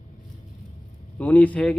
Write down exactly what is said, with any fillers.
눈이 세 개